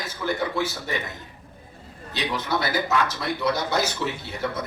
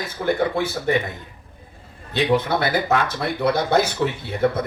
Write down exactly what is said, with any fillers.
इसको लेकर कोई संदेह नहीं है। ये घोषणा मैंने पांच मई दो हजार बाईस को ही की है, जब